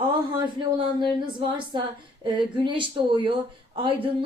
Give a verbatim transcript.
A harfli olanlarınız varsa e, güneş doğuyor, aydınlık